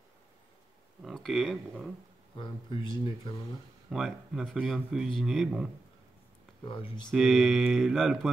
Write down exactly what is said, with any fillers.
Ok, bon. Ouais, un peu usiné quand même. Ouais, il a fallu un peu usiner, bon. C'est là le point